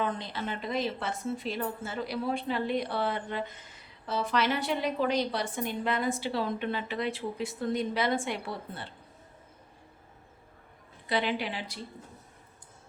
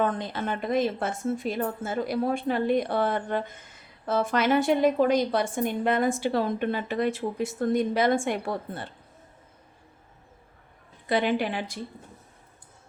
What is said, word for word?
అన్నట్టుగా ఈ person feel అవుతున్నారు. ఎమోషనల్లీ ఆర్ ఫైనాన్షియల్లీ కూడా ఈ పర్సన్ ఇన్బ్యాలెన్స్డ్గా ఉంటున్నట్టుగా చూపిస్తుంది. ఇన్బ్యాలెన్స్ అయిపోతున్నారు కరెంట్ ఎనర్జీ.